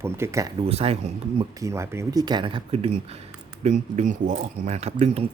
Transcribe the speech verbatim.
ผมจะแกะดูไส้ของหมึกทีนไวน์เป็นวิธีแกะนะครับคือดึงดึงดึงหัวออกมาครับดึงตรง